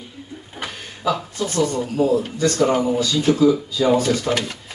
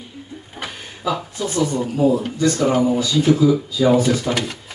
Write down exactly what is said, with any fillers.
あ、そうそうそう、もうですからあの新曲「幸せふたり」